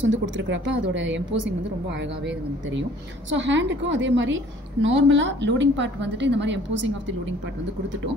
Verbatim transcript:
வந்து கொடுத்துருக்கிறப்ப அதோட எம்போசிங் வந்து ரொம்ப அழகாகவே இது வந்து தெரியும். ஸோ ஹேண்டுக்கும் அதே மாதிரி நார்மலாக லோடிங் பார்ட் வந்துட்டு இந்த மாதிரி embossing of the loading part வந்து கொடுத்துட்டோம்.